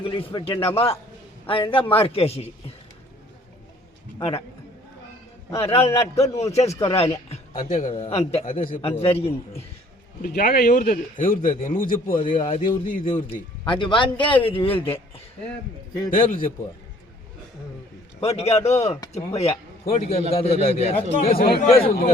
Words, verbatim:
English పెట్టిండమ్మా ఆయన మార్కేసి అడ రాళ్ళు నాటుకొని నువ్వు చేసుకోరా అని అంతే కదా అంతే అదే అంత జరిగింది. ఇప్పుడు జాగా ఎవరిది ఎవరిది నువ్వు చెప్పు. అది అది ఎవరిది ఇది ఎవరిది? అది బాగుంటే అది వీళ్ళదే. పేర్లు చెప్పు. కోటిగాడు చెప్పయ్యా. కోటిగాడు కాదు కదా అది.